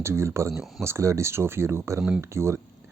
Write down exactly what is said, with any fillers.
ഇന്റർവ്യൂവിൽ പറഞ്ഞു. Muscular dystrophy ഒരു പെർമനന്റ് ക്യൂർ